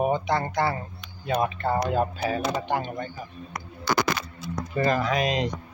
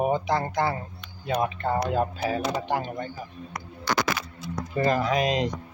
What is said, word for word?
ตั้งตั้งหยอดกาวหยอดแผลแล้วก็ตั้งเอาไว้ครับเพื่อให้